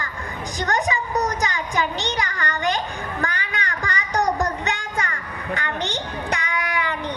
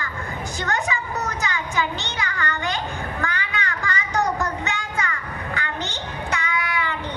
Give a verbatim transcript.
शिवशंभूच्या चरणी राहावे, मान आभा तो भगव्याचा आम्ही टाळ्यांनी